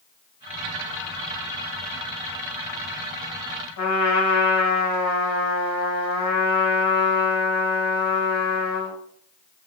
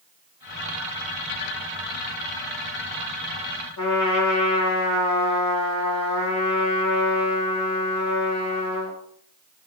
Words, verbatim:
(no speech)